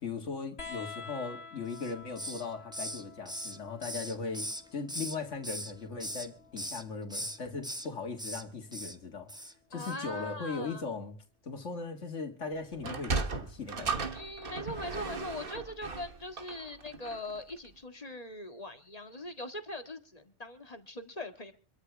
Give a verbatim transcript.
比如说有时候有一个人没有做到他该做的家事，然后大家就会，就另外三个人可能就会在底下 murmur， 但是不好意思让第四个人知道，就是久了会有一种、啊、怎么说呢，就是大家心里面会有点生气的感觉。嗯，没错没错没错，我觉得这就跟就是那个一起出去玩一样，就是有些朋友就是只能当很纯粹的朋友。